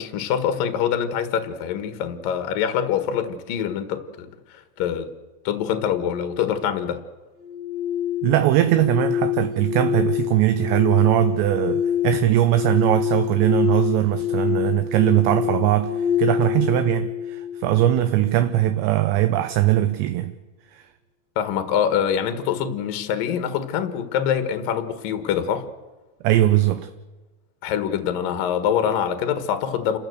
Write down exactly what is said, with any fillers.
مش مش شرط اصلا يبقى هو ده اللي انت عايز تاكله، فاهمني؟ فانت اريح لك واوفر لك بكتير ان انت ت- ت- تطبخ انت لو لو تقدر تعمل ده. لا وغير كده كمان، حتى ال- الكامب هيبقى فيه كوميونتي حلو، هنقعد آه، اخر اليوم مثلا نقعد سوا كلنا نهزر مثلا، نتكلم نتعرف على بعض كده، احنا رايحين شباب يعني. فاظن في الكامب هيبقى هيبقى احسن لنا بكتير يعني. فاهمك اه. آه، يعني انت تقصد مش شاليه، ناخد كامب والكامب ده يبقى ينفع نطبخ فيه وكده، صح؟ ايوه بالظبط. حلو جدا، انا هدور انا على كده، بس اعتقد ده